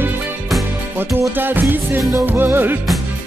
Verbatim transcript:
For total peace in the world,